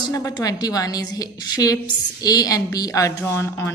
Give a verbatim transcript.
Question number twenty-one is shapes A and B are drawn on